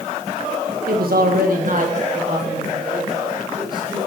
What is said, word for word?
It was already not. Um,